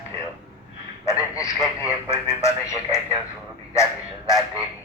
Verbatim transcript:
અને जिसके लिए कोई भी मनुष्य कहते हैं उसको बीजा की सुनना देनी